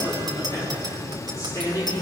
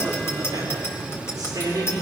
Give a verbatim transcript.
Standing